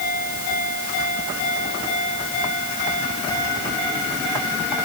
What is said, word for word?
(no speech)